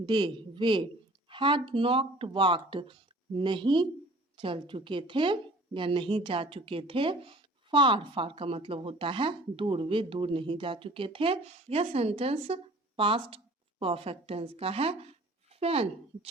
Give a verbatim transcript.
Day way had not walked नहीं चल चुके थे या नहीं जा चुके थे। फार फार का मतलब होता है दूर, वे दूर नहीं जा चुके थे। यह सेंटेंस पास्ट परफेक्ट टेंस का है। व्हेन